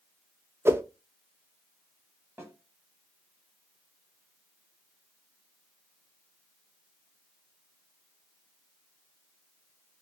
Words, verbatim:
(no speech)